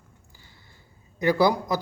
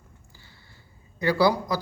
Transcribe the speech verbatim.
এরকম